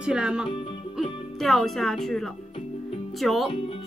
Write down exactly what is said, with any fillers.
起来吗？嗯，掉下去了。九